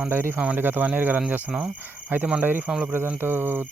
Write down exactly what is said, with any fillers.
మన dairy farm అండి గత వన్ ఇయర్గా రన్ చేస్తున్నాం. అయితే మన డైరీ ఫామ్లో ప్రజెంట్